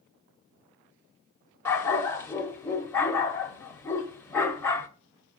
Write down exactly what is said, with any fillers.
(no speech)